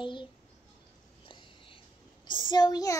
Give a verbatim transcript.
So yeah.